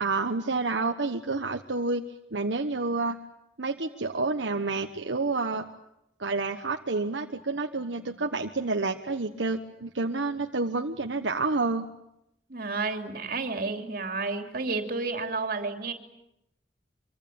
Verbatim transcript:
Ờ, hông sao đâu, có gì cứ hỏi tui. Mà nếu như, ơ, mấy cái chỗ nào mà, kiểu, ờ, gọi là, khó tìm á thì cứ nói tui nha, tui có bạn trên Đà Lạt, có gì kêu kêu nó nó tư vấn cho nó rõ hơn. Rồi, đã vậy, rồi, có gì tôi alo bà liền nghe.